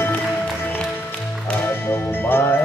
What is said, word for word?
I know my